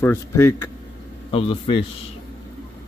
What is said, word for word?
First pick of the fish.